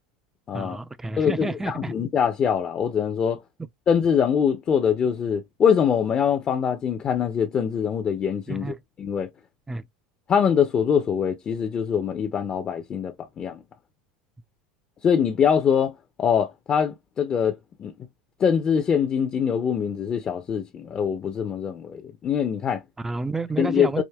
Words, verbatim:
啊、好这个就是，OK，上行下效啦。我只能说，政治人物做的就是为什么我们要用放大镜看那些政治人物的言行，就是嗯因为嗯他们的所作所为其实就是我们一般老百姓的榜样啊。所以你不要说哦，他这个嗯政治现金金流不明只是小事情，而我不这么认为，因为你看啊，没没关系啊，我们